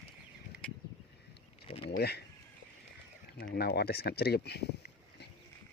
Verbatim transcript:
mũi nào nào ở đây ngặt chìm